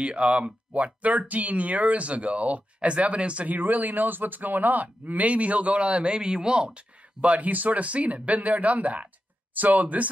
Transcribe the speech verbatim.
um, what, thirteen years ago as evidence that he really knows what's going on. Maybe he'll go down and maybe he won't, but he's sort of seen it, been there, done that. So this